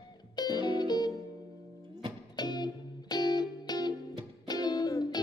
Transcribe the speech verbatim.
(no speech)